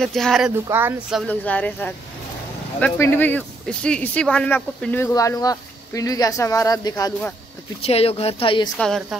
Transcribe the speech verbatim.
त्योहार है, दुकान सब लोग जा रहे साथ। मैं पिंड भी इसी इसी बहाने में आपको पिंड भी घुमा लूंगा, पिंड भी कैसा हमारा दिखा दूंगा। पीछे जो घर था ये इसका घर था,